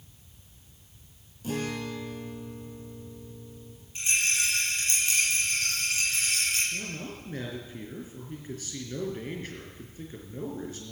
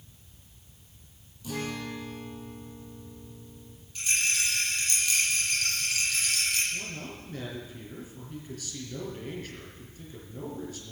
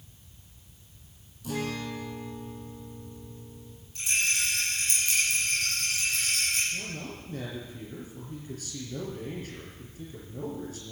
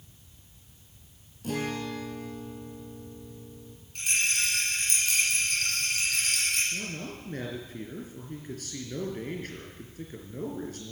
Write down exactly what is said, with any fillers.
Well, not mad at Peter, for he could see no danger and could think of no reason